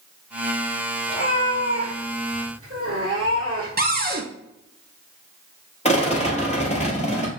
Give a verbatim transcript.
(no speech)